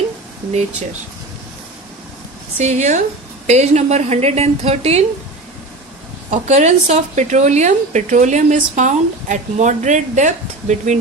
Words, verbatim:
nature. See here, page number one hundred thirteen. Occurrence of petroleum. Petroleum is found at moderate depth between